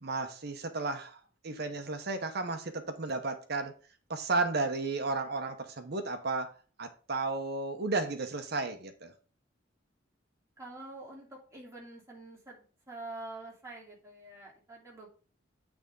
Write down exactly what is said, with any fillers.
Masih setelah event-nya selesai, Kakak masih tetap mendapatkan pesan dari orang-orang tersebut apa atau udah gitu selesai gitu? Kalau untuk event sen set selesai gitu ya, itu ada beb